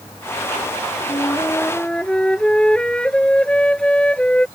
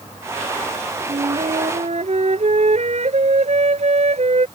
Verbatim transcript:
(no speech)